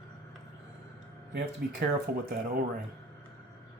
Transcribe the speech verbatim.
We have to be careful with that O-ring.